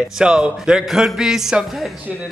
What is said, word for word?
So there could be some tension in